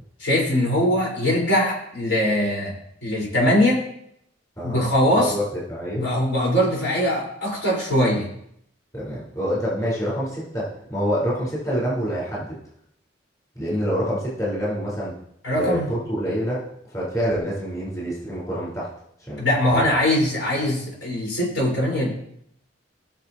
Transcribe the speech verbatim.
شايف ان هو يرجع ل... للثمانيه بخواص بادوار دفاعيه اكتر شويه. تمام. طب ماشي، رقم ستة، ما هو رقم ستة اللي جنبه اللي هيحدد، لان لو رقم ستة اللي جنبه مثلا رقم كورته قليله ففعلا لازم ينزل يستلم الكوره من تحت. لا ما هو انا عايز عايز الستة والثمانية